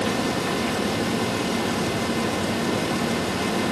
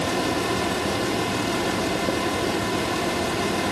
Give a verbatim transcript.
(no speech)